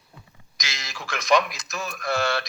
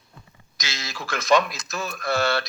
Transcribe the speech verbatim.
Di Google Form itu, eee,